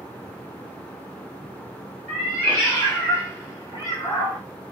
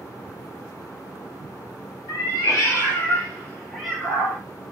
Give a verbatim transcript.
(no speech)